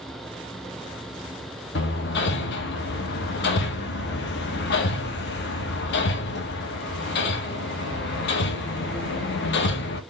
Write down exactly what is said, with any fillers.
(no speech)